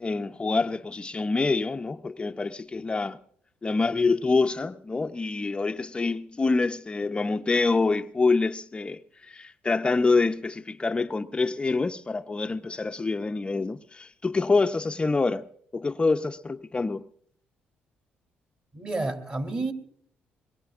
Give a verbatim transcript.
en jugar de posición medio, ¿no? Porque me parece que es la, la más virtuosa, ¿no? Y ahorita estoy full este, mamuteo y full este, tratando de especificarme con tres héroes para poder empezar a subir de nivel, ¿no? ¿Tú qué juego estás haciendo ahora? ¿O qué juego estás practicando? Mira, a mí